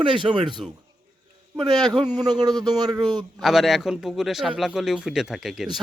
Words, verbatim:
মানে এই সময়ের যুগ, মানে এখন মনে করো তো তোমার একটু আবার এখন পুকুরে শাপলা কলিও ফুটে থাকে কিন্তু